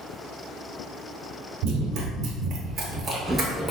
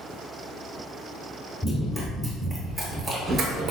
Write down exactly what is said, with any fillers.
(no speech)